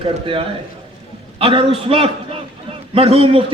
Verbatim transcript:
करते आए। अगर उस वक्त मरहूम मुफ्ती